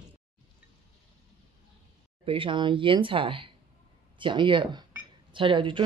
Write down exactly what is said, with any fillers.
备上腌菜、酱油，材料就准。